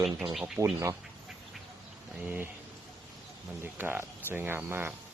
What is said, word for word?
เบิ่งทำข้าวปุ้นเนาะนี่บรรยากาศสวยงามมาก